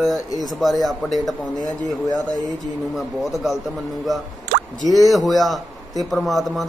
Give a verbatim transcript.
इस बारे अपडेट पाउने आ। जे होया तो ये चीज़ नूं मैं बहुत गलत मन्नूगा, जे होया तो परमात्मा